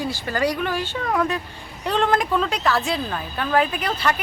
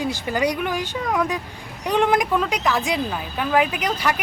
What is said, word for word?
জিনিস পেলাম। এগুলো এইসব আমাদের এগুলো মানে কোনোটাই কাজের নয়, কারণ বাড়িতে কেউ থাকে